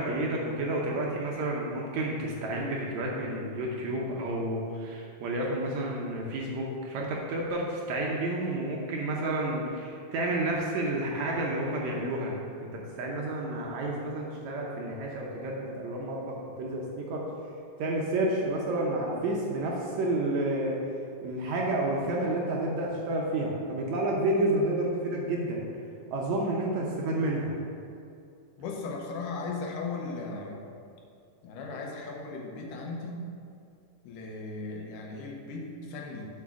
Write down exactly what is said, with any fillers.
دنيتك وكده، ودلوقتي مثلا ممكن تستعين بفيديوهات من يوتيوب او وليكن مثلا فيسبوك، فانت بتقدر تستعين بيهم، وممكن مثلا تعمل نفس الحاجه اللي هم بيعملوها. انت بتستعين مثلا، عايز مثلا تشتغل في النقاش او تجدد الوان مطبخ تنزل ستيكر، تعمل سيرش مثلا على الفيس بنفس الحاجه او الخامه اللي انت هتبدا تشتغل فيها، فبيطلع لك فيديوز هتقدر تفيدك جدا، اظن ان انت هتستفاد منها. بص انا بصراحه عايز احول، يعني انا عايز احول البيت عندي ل يعني ايه، بيت فني.